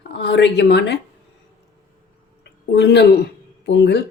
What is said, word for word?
ஆரோக்கியமான உளுந்தம் பொங்கல்